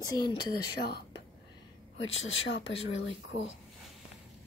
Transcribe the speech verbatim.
see into the shop, which the shop is really cool.